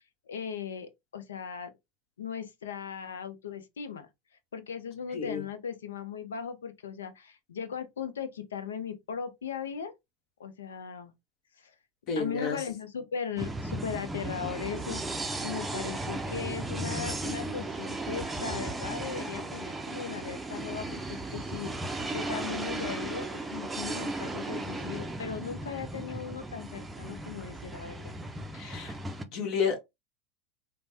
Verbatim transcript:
eh, o sea, nuestra autoestima, porque eso es uno tener Sí, una autoestima muy bajo, porque, o sea, llego al punto de quitarme mi propia vida, o sea, a mí me pareció tenaz. súper, súper aterrador eso. Me parece que es una, una costumbre, la verdad, de los tiempos de la Edad Media, porque es que sí, o sea, uno lo ve y uno se queda sorprendido, pero nunca había tenido uno tan cercano como ese, la verdad. Juliet,